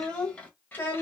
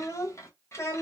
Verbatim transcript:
Mama.